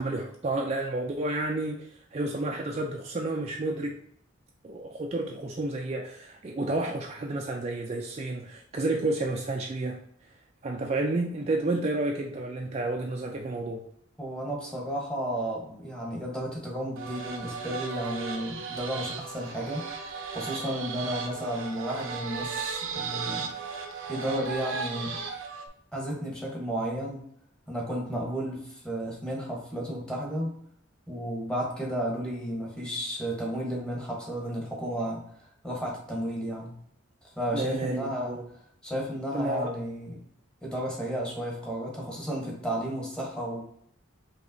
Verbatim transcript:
عمال يحطها، لا الموضوع يعني هيوصل مرحله صد، خصوصا ان هو مش مدرك خطوره الخصوم زي وتوحش حد مثلا زي زي الصين، كذلك روسيا ما استهانش بيها. انت فاهمني؟ انت طب انت ايه رايك انت، ولا انت وجهه نظرك ايه في الموضوع؟ هو أنا بصراحة يعني إدارة ترامب دي بالنسبة لي يعني إدارة مش أحسن حاجة، خصوصا إن أنا مثلا واحد من الناس اللي الإدارة دي يعني أذتني بشكل معين. أنا كنت مقبول في في منحة في الولايات المتحدة، وبعد كده قالوا لي مفيش تمويل للمنحة بسبب إن الحكومة رفعت التمويل يعني. فشايف لا إنها شايف إنها لا يعني إدارة سيئة شوية في قراراتها، خصوصا في التعليم والصحة